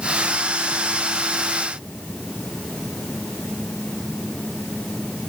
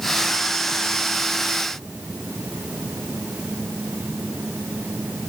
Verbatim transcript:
(no speech)